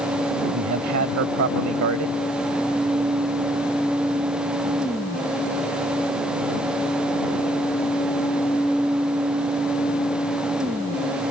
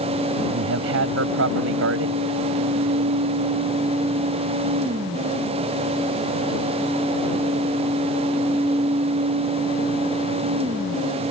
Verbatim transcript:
and have had her properly guarded.